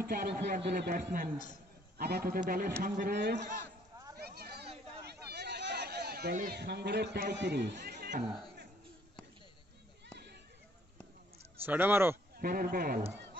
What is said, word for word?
চার ওভার দিল ব্যাটসম্যান। আপাতত দলের সংগ্রহ দলের সংগ্রহ পঁয়ত্রিশ। ছয়টা মারো। পরের বল